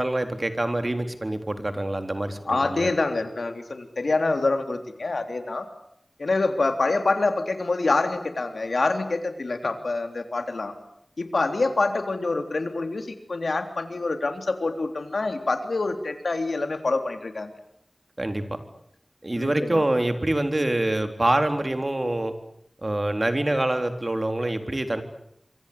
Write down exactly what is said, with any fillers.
பாடல்கள்லாம் இப்ப கேட்காம ரீமிக்ஸ் பண்ணி போட்டு காட்டுறாங்கல்ல, அந்த மாரி சொல்றீங்களா? அதேதாங்க. அ நீங்க சொன்ன சரியான உதாரணம் குடுத்தீங்க. அதேதான். ஏன்னா ப பழைய பாட்டுலாம் அப்ப கேட்கும்போது யாருங்க கேட்டாங்க? யாருமே கேட்கறது இல்ல அப்ப அந்த பாட்டெல்லாம். இப்ப அதே பாட்ட கொஞ்சம் ஒரு ரெண்டு, மூணு மியூசிக் கொஞ்சம் ஆட் பண்ணி ஒரு ட்ரம்ஸ போட்டு விட்டோம்னா, இப்ப அதுவே ஒரு ட்ரெண்ட் ஆயி எல்லாமே ஃபாலோ பண்ணிட்டு இருக்காங்க. கண்டிப்பா. நிச்சயமா. இதுவரைக்கும் எப்படி வந்து பாரம்பரியமும், அ நவீன காலகத்துல உள்ளவங்களும் எப்படி தன்